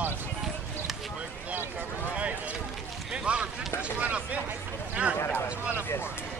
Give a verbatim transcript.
Robert, pick this one up. Here, pick this one up for him.